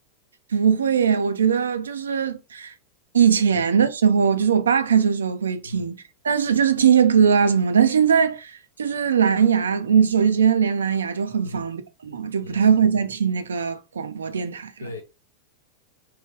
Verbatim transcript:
不会耶，我觉得就是以前的时候，就是我爸开车的时候会听，但是就是听一些歌啊什么，但现在就是蓝牙，你手机直接连蓝牙就很方便了嘛，就不太会再听那个广播电台了。对。